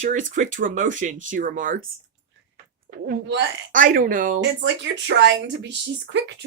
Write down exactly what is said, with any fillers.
sure is quick to emotion, she remarks. What? I don't know. It's like you're trying to be, she's quick to